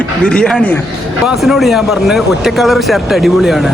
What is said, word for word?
ബിരിയാണിയാണ്. അബ്ബാസിനോട് ഞാൻ പറഞ്ഞ് ഒറ്റ കളർ ഷർട്ട് അടിപൊളിയാണ്,